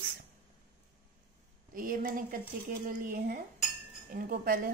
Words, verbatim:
तो ये मैंने कच्चे केले लिए हैं, इनको पहले